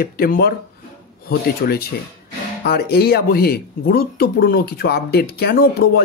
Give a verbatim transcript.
September হতে চলেছে। আর এই আবহে গুরুত্বপূর্ণ কিছু আপডেট কেন প্রবল